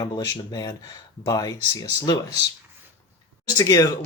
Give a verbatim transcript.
Abolition of Man by C S Lewis. Just to give